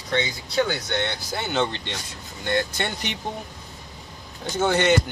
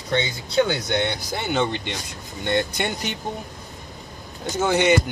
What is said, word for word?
crazy. Kill his ass. Ain't no redemption from that. Ten people. Let's go ahead and